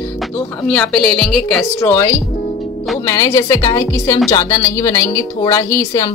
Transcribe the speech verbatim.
तो हम यहाँ पे ले लेंगे कैस्टर ऑयल। तो मैंने जैसे कहा है कि इसे हम ज़्यादा नहीं बनाएंगे, थोड़ा ही इसे हम